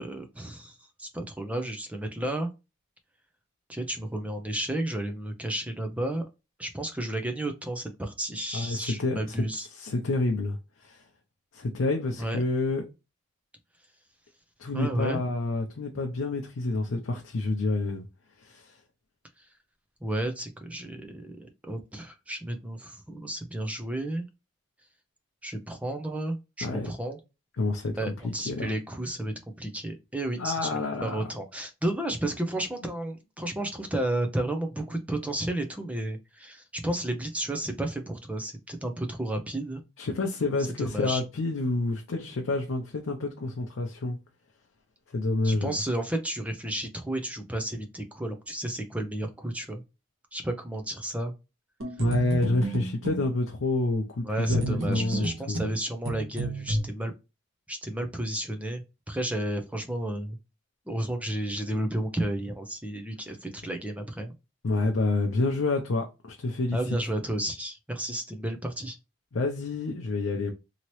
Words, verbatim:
Heu, c'est pas trop grave, je vais juste la mettre là. OK, tu me remets en échec, je vais aller me cacher là-bas. Je pense que je vais la gagner autant cette partie, Ah, et si c'est je ne ter- c'est- m'abuse. c'est terrible. C'est terrible parce Ouais, que tout n'est ouais, ouais. pas, tout n'est pas bien maîtrisé dans cette partie, je dirais même. Ouais, tu sais que j'ai hop, je vais mettre mon fou, c'est bien joué. Je vais prendre, je Ouais, reprends. commence à être Ouais, compliqué anticiper là. les coups, ça va être compliqué. Et oui, si tu Ah ne là pas là. autant. Dommage, parce que franchement, t'as un- franchement, je trouve que t'as, t'as vraiment beaucoup de potentiel et tout, mais je pense que les blitz, tu vois, c'est pas fait pour toi. C'est peut-être un peu trop rapide. Je sais pas si c'est parce C'est que c'est dommage. rapide ou peut-être, je sais pas, je manque peut-être un peu de concentration. C'est Je dommage. pense, euh, en fait, tu réfléchis trop et tu joues pas assez vite tes coups, alors que tu sais c'est quoi le meilleur coup, tu vois. Je sais pas comment dire ça. Ouais, je réfléchis peut-être un peu trop aux coups Ouais, plus c'est dommage. Parce que amusants et je pense que tout. t'avais sûrement la game vu que j'étais mal, j'étais mal positionné. Après, j'ai, franchement, euh, heureusement que j'ai j'ai développé mon cavalier, hein. C'est lui qui a fait toute la game après. Ouais, bah bien joué à toi. Je te Ah, bien joué félicite. à toi aussi. Merci, c'était une belle partie. Vas-y, je vais y aller.